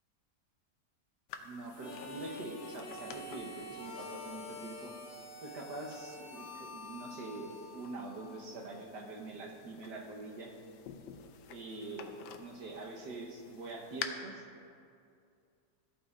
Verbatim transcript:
No, pero no es que, o sea, a pesar de que pues, sí me pasó hace mucho tiempo, pues capaz, no sé, una o dos veces al año tal vez me lastime la rodilla. Eh, no sé, a veces voy a fiestas